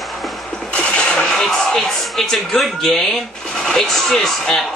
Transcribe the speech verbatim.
It's it's it's a good game. It's just at